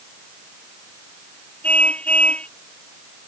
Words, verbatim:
(no speech)